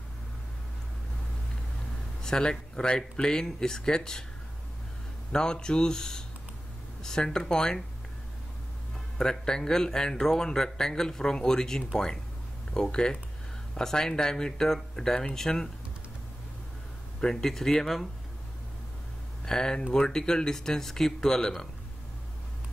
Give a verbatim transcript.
Select right plane, sketch. Now choose center point, rectangle, and draw one rectangle from origin point. Okay. Assign diameter dimension twenty-three millimeters and vertical distance keep twelve millimeters.